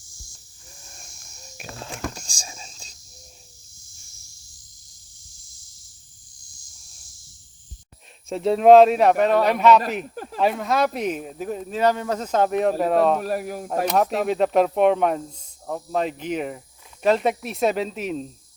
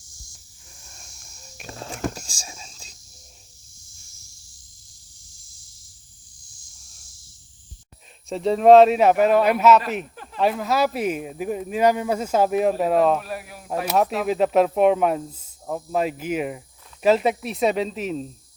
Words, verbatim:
Grabe, seventy. Sa January na, pero I'm happy. I'm happy. Hindi, ko, hindi namin masasabi yun, pero I'm happy with the performance of my gear. Kel-Tec P seventeen.